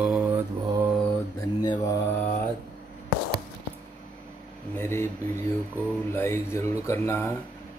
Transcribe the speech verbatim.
बहुत बहुत धन्यवाद। मेरे वीडियो को लाइक ज़रूर करना।